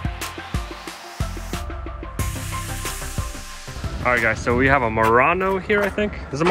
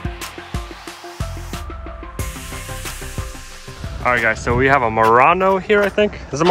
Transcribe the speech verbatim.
All right, guys, so we have a Murano here, I think. Is it